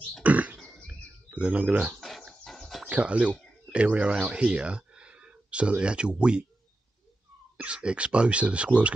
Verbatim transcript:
But then I'm going to cut a little area out here so that the actual wheat is exposed so the squirrels can